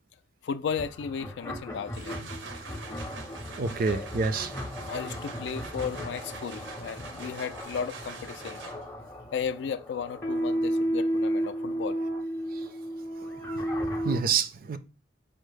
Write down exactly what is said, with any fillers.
Football is actually very famous in Darjeeling. Okay, yes. I used to play for my school, and we had a lot of competitions. Like every after one or two months, there should be a tournament of football. Yes.